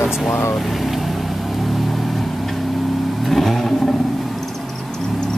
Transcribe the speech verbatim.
That's loud.